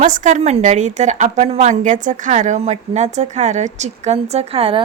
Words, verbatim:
नमस्कार मंडळी, तर आपण वांग्याचं खारं, मटणाचं खारं, चिकनचं खारं